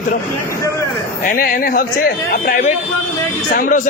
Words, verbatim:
એને એને હક છે આ પ્રાઇવેટ સાંભળો સર